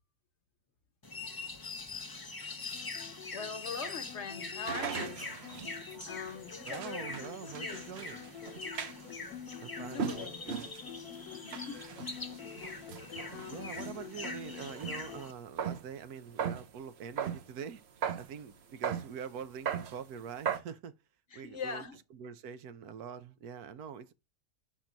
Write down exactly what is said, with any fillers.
Well, hello, my friend. How are you? Um, hello, hello. How's it going? I'm fine. Yeah, what about you? I mean, uh, you know, uh, last day, I mean, we are full of energy today. I think because we are both drinking coffee, right? we we like Yeah. this conversation a lot. Yeah, I know. It's